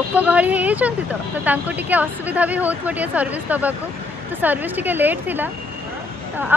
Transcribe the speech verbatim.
लोक गहली तो टिके असुविधा भी होउथबो टिके सर्विस दबाको तो सर्विस टिके लेट थिला।